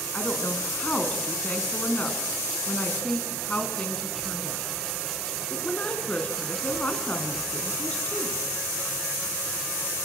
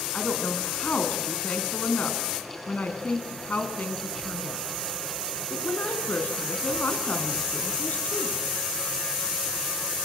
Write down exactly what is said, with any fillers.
I don't know how to be thankful enough when I think how things have turned out. But when I first heard it, there were some misgivings too.